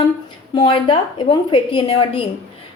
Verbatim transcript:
ময়দা এবং ফেটিয়ে নেওয়া ডিম।